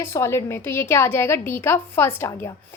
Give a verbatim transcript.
Solid में, तो ये क्या आ जाएगा, डी का फर्स्ट आ गया।